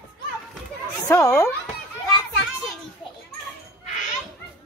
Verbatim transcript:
So,